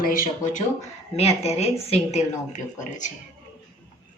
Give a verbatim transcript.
લઈ શકો છો। મેં અત્યારે સિંગ તેલનો ઉપયોગ કર્યો છે।